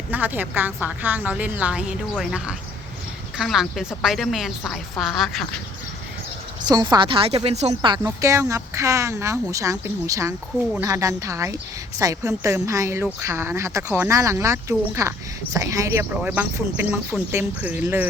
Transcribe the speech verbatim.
นะคะแถบกลางฝาข้างเราเล่นลายให้ด้วยนะคะข้างหลังเป็นสไปเดอร์แมนสายฟ้าค่ะทรงฝาท้ายจะเป็นทรงปากนกแก้วงับข้างนะหูช้างเป็นหูช้างคู่นะคะดันท้ายใส่เพิ่มเติมให้ลูกค้านะคะตะขอหน้าหลังลากจูงค่ะใส่ให้เรียบร้อยบางฝุ่นเป็นบางฝุ่นเต็มผืนเลย